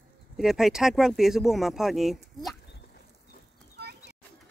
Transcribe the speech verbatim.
You're going to play tag rugby as a warm-up, aren't you? Yeah.